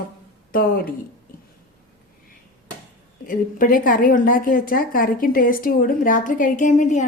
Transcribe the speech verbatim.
നത്തോലി. ഇപ്പോഴേ കറി ഉണ്ടാക്കി വെച്ചാൽ കറിക്കും ടേസ്റ്റ് കൂടും. രാത്രി കഴിക്കാൻ വേണ്ടിയാണ്.